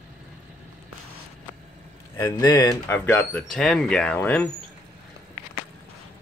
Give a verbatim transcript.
And then I've got the ten gallon.